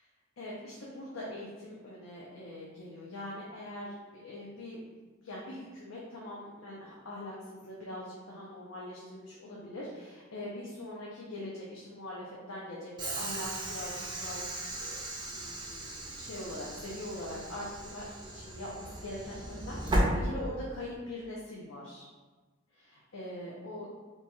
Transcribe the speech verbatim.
Evet, işte burada eğitim öne, eee, geliyor. Yani eğer, eee, bir yani bir hükümet tamamen ha ahlaksızlığı birazcık daha normalleştirmiş olabilir. Eee, bir sonraki gelecek, işte muhalefetten gelecek ve ahlakı birazcık daha, eee, şey olarak, seviye olarak arttırmak için yapması gereken önlem, bir kere orada kayıp bir nesil var. Eee, o